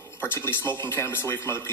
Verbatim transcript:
particularly smoking cannabis away from other people.